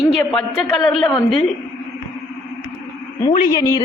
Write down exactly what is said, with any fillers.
இங்கே பச்சை கலரில் வந்து மூலிகை நீர்